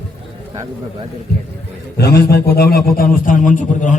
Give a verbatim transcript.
રમેશભાઈ કોદાવડા પોતાનું સ્થાન મંચ ઉપર ગ્રહણ